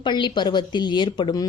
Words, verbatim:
பள்ளி பருவத்தில் ஏற்படும்